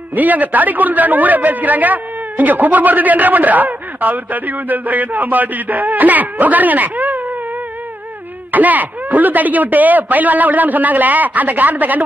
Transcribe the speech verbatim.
நீ அங்க தடி குடுந்தான்னு ஊரே பேசிக்கிறாங்க, இங்க குப்பர் படுத்துட்டு என்ன பண்றா? அவர் தடி குடுந்தாங்க, நான் மாட்டிக்கிட்டேன். அண்ணே உட்காருங்க அண்ணே. புல்லு தடிக்க விட்டு பயில்வான் விழுதான்னு சொன்னாங்களே, அந்த காரணத்தை கண்டு